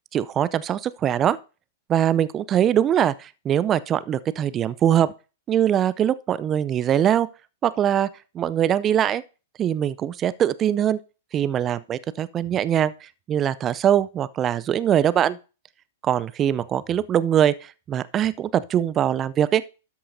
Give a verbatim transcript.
chịu khó chăm sóc sức khỏe đó. Và mình cũng thấy đúng là nếu mà chọn được cái thời điểm phù hợp như là cái lúc mọi người nghỉ giải lao hoặc là mọi người đang đi lại ấy, thì mình cũng sẽ tự tin hơn khi mà làm mấy cái thói quen nhẹ nhàng như là thở sâu hoặc là duỗi người đó bạn. Còn khi mà có cái lúc đông người mà ai cũng tập trung vào làm việc ấy